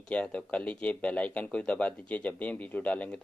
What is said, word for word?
किया है तो कर लीजिए, बेल आइकन को दबा दीजिए, जब भी हम वीडियो डालेंगे